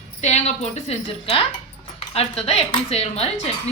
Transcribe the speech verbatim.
தேங்காய் போட்டு செஞ்சுருக்கேன். அடுத்ததாக எப்படி செய்கிற மாதிரி சட்னி